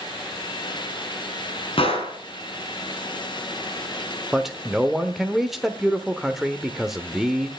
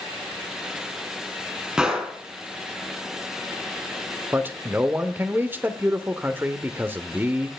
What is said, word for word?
But no one can reach that beautiful country because of the